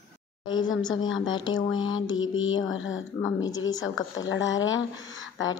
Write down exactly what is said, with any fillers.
हम सब यहाँ बैठे हुए हैं। दीदी और मम्मी जी भी सब गप्पे लड़ा रहे हैं बैठ